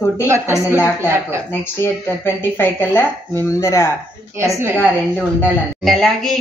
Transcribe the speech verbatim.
Scooty and laptop. Next year twenty five కల్లా మీ ముందర correct గా రెండు ఉండాలని. అలాగే